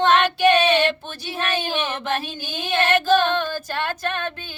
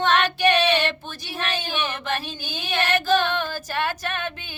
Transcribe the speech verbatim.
आके पूजी है हो बहिनी एगो चाचा भी